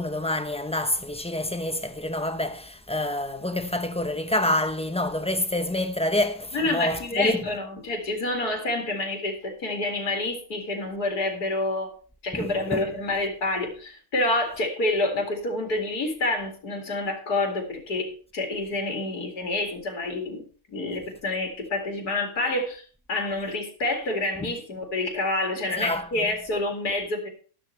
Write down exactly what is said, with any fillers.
domani andasse vicino ai senesi a dire no vabbè, uh, voi che fate correre i cavalli, no, dovreste smettere di... No, no, ma ci vengono, cioè ci sono sempre manifestazioni di animalisti che non vorrebbero, cioè che vorrebbero fermare il palio, però cioè, quello, da questo punto di vista non sono d'accordo perché cioè, i, sen- i senesi, insomma i, le persone che partecipano al palio hanno un rispetto grandissimo per il cavallo, cioè non esatto. è che è solo un mezzo per